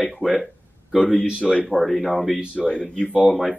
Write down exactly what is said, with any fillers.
I quit, go to a U C L A party, now I'm at U C L A, then you follow my